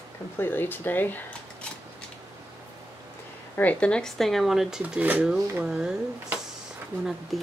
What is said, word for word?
completely today. Alright, the next thing I wanted to do was one of these.